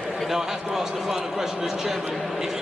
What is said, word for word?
Now I have to ask the final question as chairman. If you